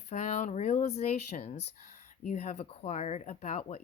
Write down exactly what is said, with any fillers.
profound realizations you have acquired about what